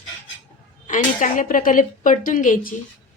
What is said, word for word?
आणि चांगल्या प्रकारे परतून घ्यायची.